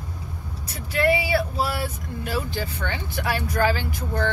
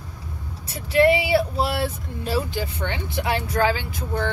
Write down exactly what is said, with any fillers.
Today was no different. I'm driving to work